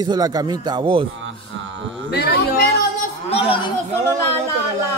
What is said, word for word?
Hizo la camita a vos. Ajá. Pero yo... Pero no, no lo dijo solo la... la, la